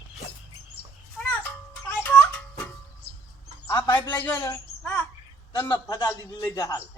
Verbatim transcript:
આ પાઇપ લઈ જો ને હા તમે ફટાલ દીધી લઈ જા હાલ